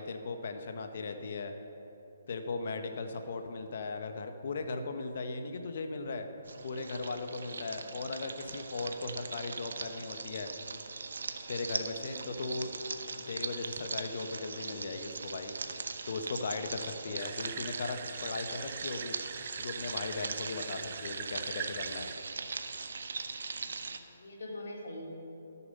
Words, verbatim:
तेरे को पेंशन आती रहती है, तेरे को मेडिकल सपोर्ट मिलता है, अगर घर पूरे घर को मिलता है, ये नहीं कि तुझे ही मिल रहा है, पूरे घर वालों को मिलता है। और अगर किसी और को सरकारी जॉब करनी होती है तेरे घर में से, तो तू तेरी वजह से सरकारी जॉब भी जल्दी मिल जाएगी उसको भाई, तो उसको गाइड कर सकती है। तो तूने कर पढ़ाई कर रखी होगी तो अपने भाई बहन को भी बता सकती है कि कैसे कैसे करना है। ये तो दोनों सही है।